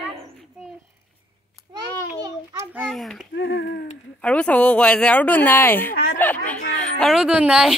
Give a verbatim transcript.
আৰু চাব কয় যে আৰু দুন নাই আৰু দুন নাই